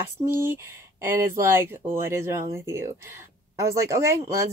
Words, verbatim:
asked me and is like, what is wrong with you? I was like, okay, let's